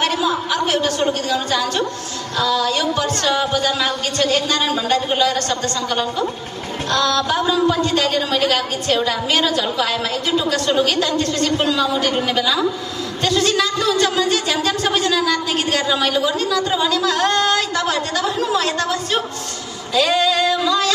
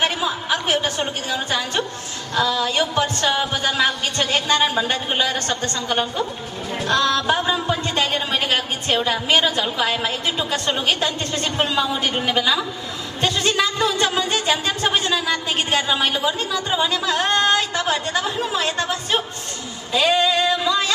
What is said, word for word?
म अर्को एउटा सोलो गीत गाउन चाहन्छु। यो वर्ष बजारमा आएको गीत छ एक नारायण भण्डारीको लय र शब्द सङ्कलनको बाबुराम पन्थी दाइले र मैले गाएको गीत छ एउटा मेरो झल्को आएमा एक दुई टुक्का सोलो गीत। अनि त्यसपछि पुलमा उडी रुने बेलामा त्यसपछि नाच्नुहुन्छ भने चाहिँ झ्यामझ्याम सबैजना नाच्ने गीत गाएर रमाइलो गर्ने, नत्र भनेमा है तपाईँहरू त्यता बस्नु म यता बस्छु। ए म